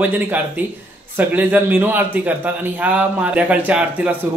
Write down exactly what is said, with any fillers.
सार्वजनिक आरती सगळेजण मिनो आरती करतात आणि ह्या संध्याकाळच्या आरतीला सुरू